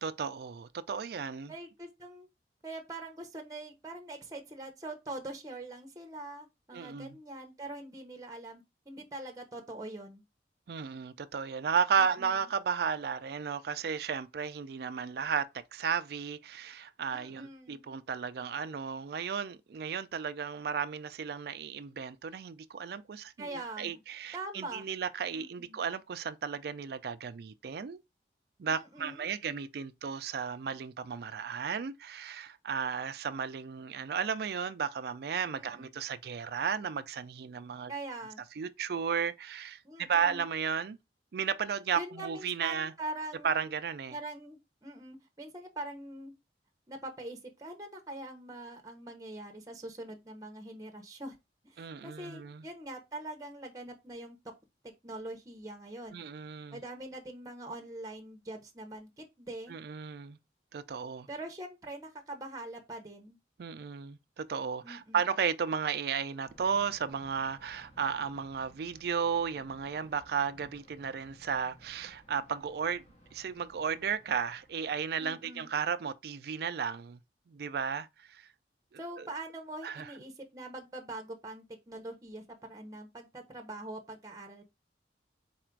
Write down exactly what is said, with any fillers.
Totoo, totoo 'yan. May gustong kaya parang gusto na parang na-excite sila so todo share lang sila, mga Mm. ganyan, pero hindi nila alam, hindi talaga totoo 'yun. Mm, totoo 'yan. Nakaka Mm. nakakabahala rin 'no, kasi siyempre hindi naman lahat tech savvy, ah, yung Mm. tipong talagang ano, ngayon ngayon talagang marami na silang naiimbento na hindi ko alam kung saan nila Kaya kai hindi tama. nila kai hindi ko alam kung saan talaga nila gagamitin. Baka Mm. mamaya gamitin 'to sa maling pamamaraan, ah, sa maling ano, alam mo 'yun, baka mamaya magamit Mm. 'to sa giyera na magsanhi ng mga Kaya sa future, 'di ba, alam Mm. mo 'yun? May napanood nga 'Yun akong nga movie minsan na na parang parang gano'n, eh. parang mm, minsan nga parang napapaisip ka, ano na kaya ang ma ang mangyayari sa susunod na mga henerasyon? Kasi Mm. 'yun nga talagang laganap na yung tok teknolohiya ngayon. Mm. Madami na ding mga online jobs na mankitde. Mm, totoo. Pero siyempre nakakabahala pa din. Mm, totoo. Paano Mm. kaya itong mga A-I na 'to sa mga, ah, ah, mga video, 'yang mga 'yan baka gamitin na rin sa, ah, pag-o-ord sa mag-order ka, A-I na lang din yung Mm. kaharap mo, T-V na lang, 'di ba? So, paano mo iniisip na magbabago pa ang teknolohiya sa paraan ng pagtatrabaho o pag-aaral?